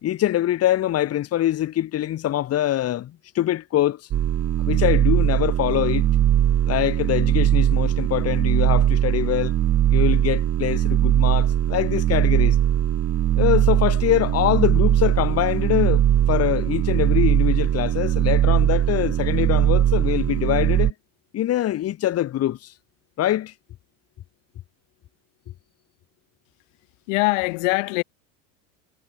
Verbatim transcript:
Each and every time my principal is keep telling some of the stupid quotes which I do never follow it. Like the education is most important, you have to study well, you will get placed good marks, like these categories. Uh, so first year all the groups are combined uh, for uh, each and every individual classes. Later on that uh, second year onwards uh, will be divided in uh, each other groups, right? Yeah, exactly.